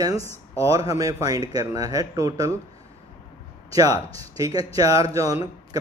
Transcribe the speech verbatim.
Distance और हमें find करना है टोटल चार्ज। ठीक है, चार्ज ऑन